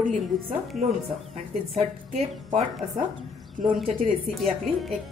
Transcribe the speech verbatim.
लिंबूचं लोणचं आणि ते झटके पट असं लोणच्याची रेसिपी आपली एक